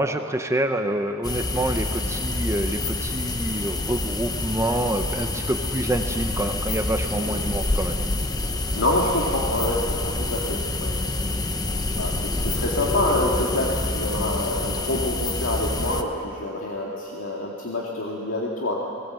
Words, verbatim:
Moi, je préfère euh, honnêtement les petits, euh, les petits regroupements euh, un petit peu plus intimes quand, quand il y a vachement moins de monde quand même. Non, je comprends. Ouais, tout à fait. C'est très sympa, hein, le spectacle. Un trop bon concert avec moi et puis je viendrai un petit, un petit match de rugby avec toi.